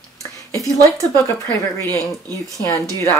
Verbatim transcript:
If you'd like to book a private reading, you can do that